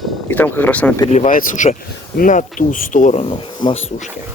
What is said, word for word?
И там как раз она переливается уже на ту сторону масушки.